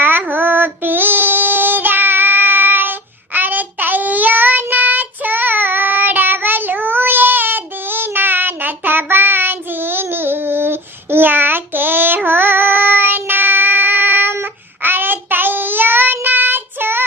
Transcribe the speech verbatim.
होती जाए अरे तैयो न छोड़वलू ये दीनानाथ बांझिनी या के हो